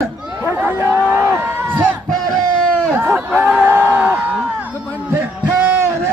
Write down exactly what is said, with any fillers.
Separa! Separa!